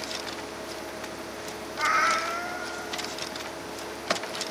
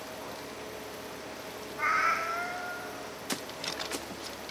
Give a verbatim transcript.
(no speech)